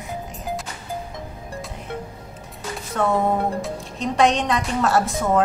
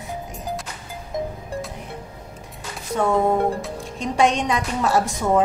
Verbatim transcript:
Ayan. So, hintayin nating ma-absorb